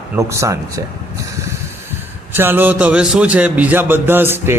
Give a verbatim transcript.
નુકસાન છે. ચાલો તો હવે શું છે, બીજા બધા સ્ટેટ